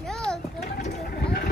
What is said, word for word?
Look, look.